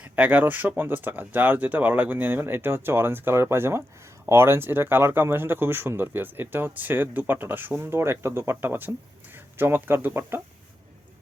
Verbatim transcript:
এগারোশো পঞ্চাশ টাকা। যার যেটা ভালো লাগবে নিয়ে নেবেন। এটা হচ্ছে অরেঞ্জ কালারের পায়জামা, অরেঞ্জ, এটা কালার কম্বিনেশনটা খুবই সুন্দর পিয়াস। এটা হচ্ছে দুপাট্টাটা, সুন্দর একটা দুপাট্টা পাচ্ছেন, চমৎকার দুপাট্টা।